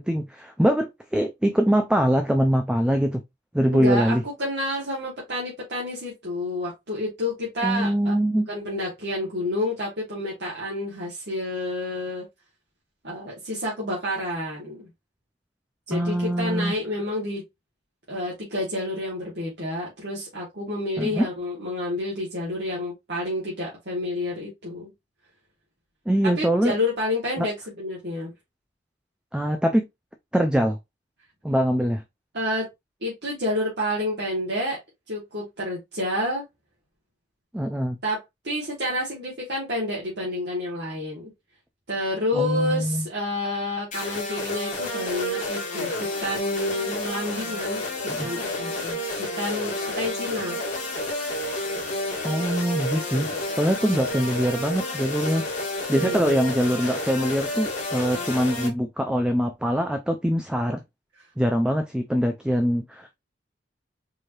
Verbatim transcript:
Ting Mbak, berarti ikut Mapala, teman Mapala gitu, dari Enggak, aku Boyolali? kenal sama petani-petani situ. Waktu itu kita uh, Oh. bukan pendakian gunung, tapi pemetaan hasil uh, sisa kebakaran. Jadi kita Ah. naik memang di uh, tiga jalur yang berbeda. Terus aku memilih Mhm. yang mengambil di jalur yang paling tidak familiar itu. Iya, Tapi soalnya jalur paling Mbak pendek sebenarnya. ah, tapi terjal Mbak ngambilnya? Uh, itu jalur paling pendek, cukup terjal, Heeh. tapi secara signifikan pendek dibandingkan yang lain. Terus Oh. uh, kanan kirinya itu banyak itu hutan Melambi gitu, hutan hutan petai Cina. Oh, gitu. Soalnya tuh nggak familiar banget jalurnya. Biasanya kalau yang jalur nggak familiar tuh uh, cuman dibuka oleh Mapala atau tim SAR. Jarang banget sih pendakian